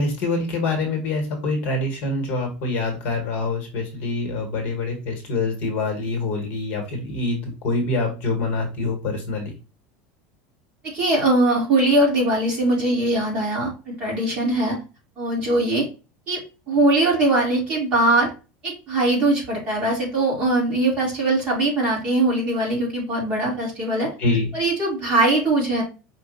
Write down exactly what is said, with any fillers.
Festival के बारे में भी ऐसा कोई ट्रेडिशन जो आपको यादगार रहा हो, स्पेशली बड़े-बड़े फेस्टिवल्स, दिवाली, होली या फिर ईद, कोई भी आप जो मनाती हो पर्सनली? देखिए अ, होली और दिवाली से मुझे ये याद आया, ट्रेडिशन है अ, जो ये कि होली और दिवाली के बाद एक भाई दूज पड़ता है। वैसे तो अ, ये फेस्टिवल सभी मनाते हैं होली दिवाली क्योंकि बहुत बड़ा फेस्टिवल है। जी। पर ये जो भाई दूज है